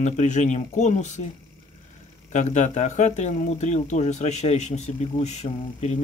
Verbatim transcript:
напряжением конусы. Когда-то Ахатриан мудрил тоже с вращающимся бегущим перемещением.